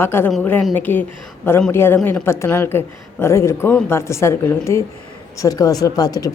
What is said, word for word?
பார்க்காதவங்க கூட இன்றைக்கி வர முடியாதவங்க இன்னும் பத்து நாளுக்கு வர இருக்கும். பார்த்தசாரதிகள் வந்து சொர்க்கவாசலை பார்த்துட்டு